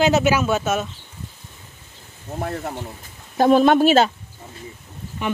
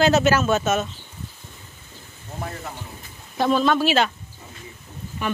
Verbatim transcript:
Untuk pirang botol? Mau mayu kamu nung? Kamu mau bengi dah?